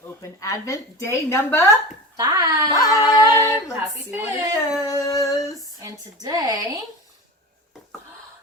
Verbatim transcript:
Open Advent day number five. five. Let's Happy see what it is. And today,